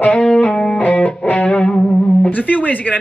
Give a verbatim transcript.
There's a few ways you can